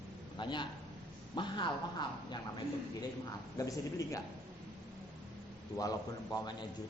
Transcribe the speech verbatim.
Tanya, mahal, mahal. Yang namanya kedelai mahal. Nggak bisa dibeli nggak? Walaupun umpamanya juta.